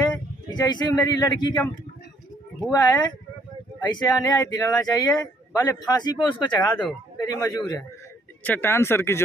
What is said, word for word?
जैसे मेरी लड़की का हुआ है ऐसे अन्याय दिलाना चाहिए, भले फांसी पे उसको चढ़ा दो, मेरी मंजूर है। चट्टान सर की